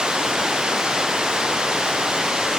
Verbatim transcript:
(no speech)